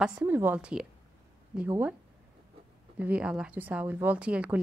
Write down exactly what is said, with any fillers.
قسم الفولتية اللي هو الفي ال راح تساوي الفولتية الكلية